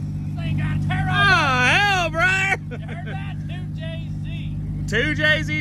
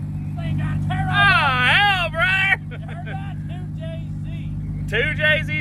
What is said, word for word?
Thing got a tear on. Oh, hell, bro. You heard that? two J Z. two J Z.